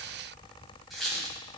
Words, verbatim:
(no speech)